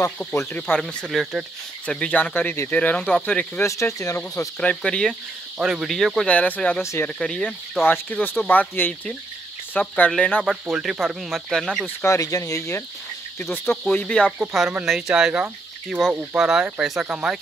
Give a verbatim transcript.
आपको poultry farming से related सभी जानकारी देते रह रहा हूँ। तो आपसे रिक्वेस्ट है चैनल को सब्सक्राइब करिए और वीडियो को ज़्यादा से ज़्यादा शेयर करिए। तो आज की दोस्तों बात यही थी, सब कर लेना बट पोल्ट्री फार्मिंग मत करना। तो इसका रीज़न यही है कि दोस्तों कोई भी आपको फार्मर नहीं चाहेगा कि वह ऊपर आए, पैसा कमाए,